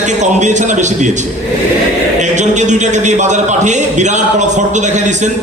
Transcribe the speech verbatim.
কম দিয়েছে না বেশি দিয়েছে? একজনকে দুই টাকা দিয়ে বাজারে পাঠিয়ে বিরাট বড় ফর্দ দেখা দিয়েছেন,